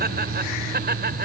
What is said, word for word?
(no speech)